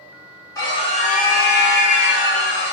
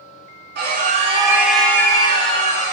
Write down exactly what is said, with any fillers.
(no speech)